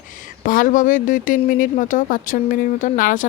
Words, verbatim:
ভালোভাবে দুই তিন মিনিট মতো পাঁচ ছয় মিনিট মতো নাড়াচাড়া